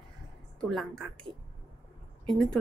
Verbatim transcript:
tulang kaki. Ini tulang